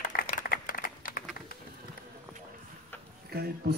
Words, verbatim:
Cae